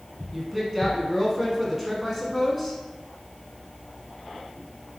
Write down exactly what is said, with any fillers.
You picked out your girlfriend for the trip, I suppose?